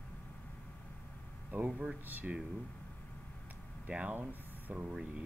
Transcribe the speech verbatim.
over two, down three,